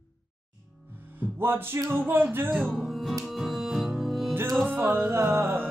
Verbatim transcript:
What you won't do, do for love.